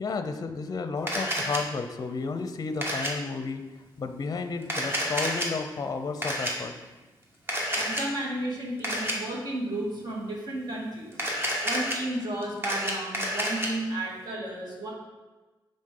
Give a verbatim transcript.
Yeah, this is this is a lot of hard work. So we only see the final movie, but behind it there are thousands of hours of effort. And some animation teams work in groups from different countries. One team draws backgrounds, one team adds colors, one